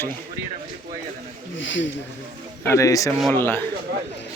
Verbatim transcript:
আর এই সে মোল্লা।